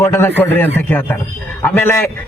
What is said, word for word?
ಫೋಟೋದಾಗ ಕೊಡ್ರಿ ಅಂತ ಕೇಳ್ತಾರ. ಆಮೇಲೆ